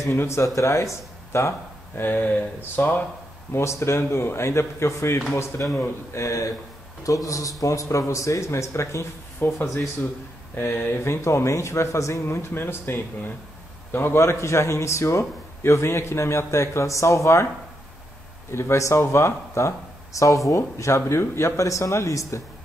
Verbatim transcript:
minutos atrás, tá? É, só mostrando, ainda porque eu fui mostrando é, todos os pontos para vocês, mas para quem for fazer isso é, eventualmente vai fazer em muito menos tempo, né? Então agora que já reiniciou, eu venho aqui na minha tecla salvar, ele vai salvar, tá? Salvou, já abriu e apareceu na lista.